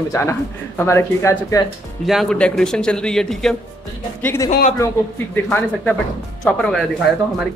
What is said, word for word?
बचाना। हमारा केक आ चुका है, यहाँ कुछ डेकोरेशन चल रही है। ठीक है, केक दिखाऊँ आप लोगों को, केक दिखा नहीं सकता बट चॉपर वगैरह दिखाया। तो हमारी